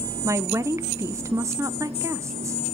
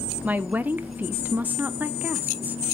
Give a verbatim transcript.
My wedding feast must not lack guests.